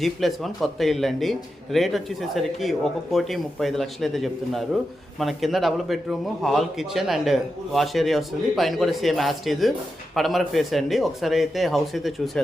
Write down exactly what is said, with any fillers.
G plus one కొత్త ఇల్లు అండి. రేట్ వచ్చేసేసరికి ఒక కోటి ముప్పై ఐదు లక్షలు అయితే చెప్తున్నారు. మన కింద double bedroom, hall, kitchen and wash area వస్తుంది. పైన కూడా సేమ్ యాజ్ ఇట్ ఈజ్ పడమర ఫేస్ అండి. ఒకసారి అయితే హౌస్ అయితే చూసారు.